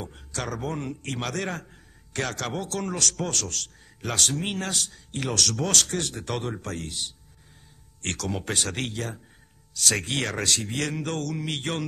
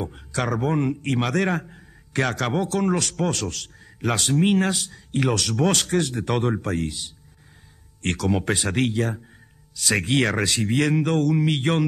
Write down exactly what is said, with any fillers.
carbón y madera que acabó con los pozos, las minas y los bosques de todo el país. Y como pesadilla, seguía recibiendo un millón